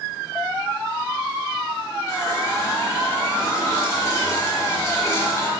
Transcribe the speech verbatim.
(no speech)